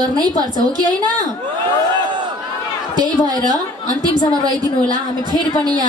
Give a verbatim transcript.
गर्नै पर्छ हो कि हैन? त्यही भएर अन्तिम समय रहिदिनु होला। हामी फेरि पनि